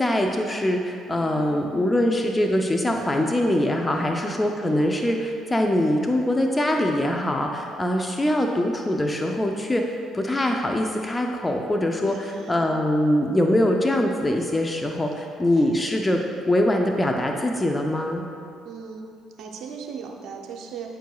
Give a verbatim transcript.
在就是呃，无论是这个学校环境里也好，还是说可能是在你中国的家里也好，呃，需要独处的时候却不太好意思开口，或者说，呃，有没有这样子的一些时候，你试着委婉地表达自己了吗？嗯，哎，其实是有的，就是